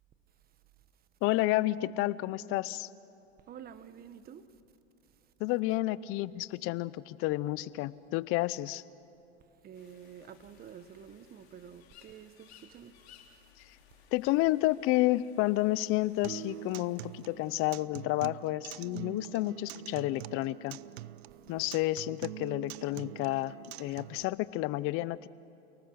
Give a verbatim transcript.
Hola Gaby, ¿qué tal? ¿Cómo estás? Hola, muy bien. ¿Y tú? ¿Todo bien aquí, escuchando un poquito de música? ¿Tú qué haces? Eh, a punto de hacer lo mismo, pero ¿qué estás escuchando? Te comento que cuando me siento así como un poquito cansado del trabajo y así, me gusta mucho escuchar electrónica. No sé, siento que la electrónica, eh, a pesar de que la mayoría no tiene